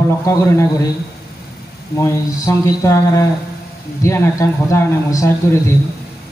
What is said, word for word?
লক্ষ্য করে না করে মই সংক্ষিপ্ত আকারে ধ্যান একান কথা মই সাইড করে দিন